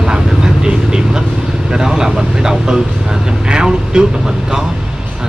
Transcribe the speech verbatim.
làm để phát triển tiệm thích. Do đó là mình phải đầu tư à, thêm áo. Lúc trước là mình có à,